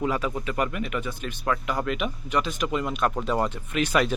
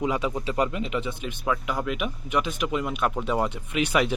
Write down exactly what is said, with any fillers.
ফুল হাতা করতে পারবেন। এটা হচ্ছে স্লিভস পার্টটা হবে, এটা যথেষ্ট পরিমাণ কাপড় দেওয়া আছে, ফ্রি সাইজের